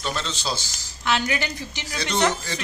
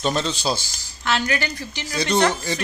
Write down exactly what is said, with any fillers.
tomato sauce one hundred fifteen rupees.